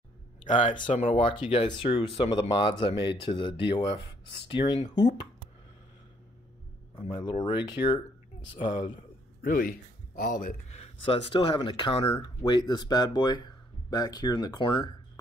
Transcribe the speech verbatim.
All right, so I'm going to walk you guys through some of the mods I made to the D O F steering hoop on my little rig here. Uh, really, all of it. So I'm still having to counterweight this bad boy back here in the corner.